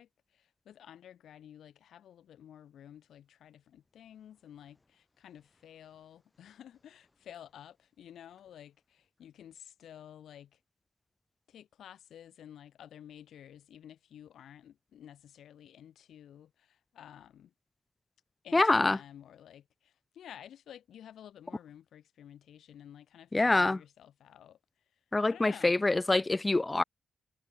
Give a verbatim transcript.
with undergrad, you like have a little bit more room to like try different things and like kind of fail, fail up, you know, like you can still like take classes in like other majors, even if you aren't necessarily into, um, into Yeah. them or like, yeah, I just feel like you have a little bit more room for experimentation and like kind of figuring Yeah. yourself out. Or I like don't my know. favorite is like if you are